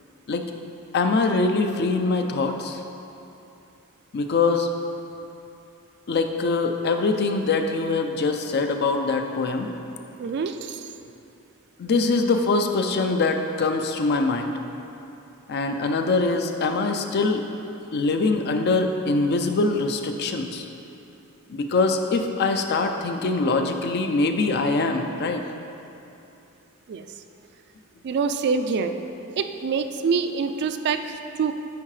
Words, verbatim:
Like, am I really free in my thoughts? Because, like, uh, everything that you have just said about that poem, Mm-hmm. this is the first question that comes to my mind. And another is, am I still living under invisible restrictions? Because if I start thinking logically, maybe I am, right? Yes. You know, same here. It makes me introspect too.